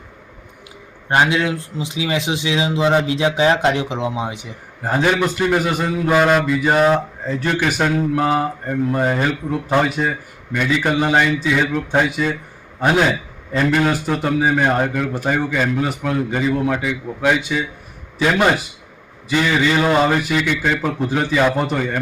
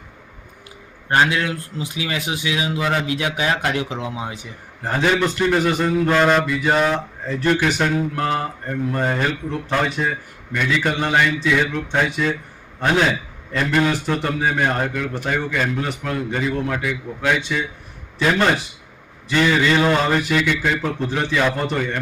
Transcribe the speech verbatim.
રાંદેર મુસ્લિમ association દ્વારા બીજા કયા કાર્યો કરવામાં આવે છે? રાંદેર મુસ્લિમ એસોસિએશન દ્વારા બીજા એજ્યુકેશનમાં હેલ્પરૂપ થાય છે, મેડિકલના લાઇનથી હેલ્પરૂપ થાય છે, અને એમ્બ્યુલન્સ તો તમને મેં આગળ બતાવ્યું કે એમ્બ્યુલન્સ પણ ગરીબો માટે વપરાય છે. તેમજ જે રેલો આવે છે કે કંઈ પણ કુદરતી આફત હોય